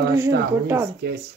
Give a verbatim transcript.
Beijinho cortado. Esquece.